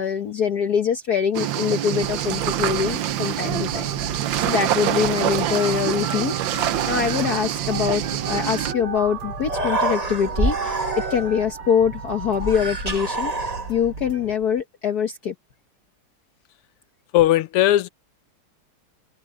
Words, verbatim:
generally just wearing a little bit of winter clothing from time to time. So that would be my winter uh, routine. Now I would ask about uh, ask you about which winter activity, it can be a sport, a hobby, or a tradition, you can never ever skip. For winters,